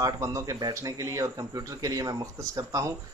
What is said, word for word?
आठ बंदों के बैठने के लिए और कंप्यूटर के लिए मैं मुख्तस करता हूँ।